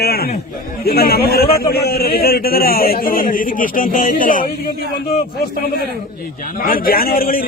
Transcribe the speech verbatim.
ಜಾನುವಾರುಗಳಿಗೆ